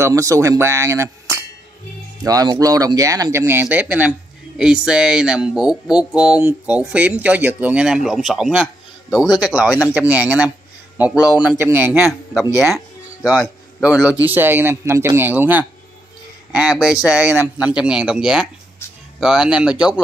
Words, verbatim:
Tôm nó su hai mươi ba nha anh em. Rồi một lô đồng giá năm trăm ngàn tiếp nha anh em. i xê nè, bố, bố côn, cổ phím, chó giật luôn nha anh em, lộn xộn ha. Đủ thứ các loại năm trăm ngàn nha anh em. Một lô năm trăm ngàn ha, đồng giá. Rồi, lô này lô chữ C nha anh em, năm trăm ngàn luôn ha. A, B, C nha anh em, năm trăm ngàn đồng giá. Rồi anh em mà chốt